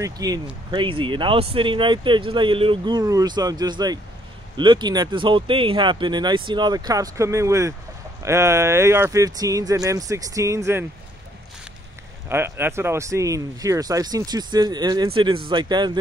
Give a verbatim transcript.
freaking crazy. And I was sitting right there just like a little guru or something, just like looking at this whole thing happen. And I seen all the cops come in with uh, A R fifteens and M sixteens, and I, that's what I was seeing here. So I've seen two incidences like that. And